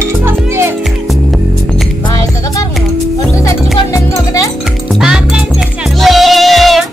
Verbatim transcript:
first